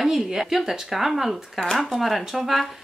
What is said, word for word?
Emilię. Piąteczka, malutka, pomarańczowa.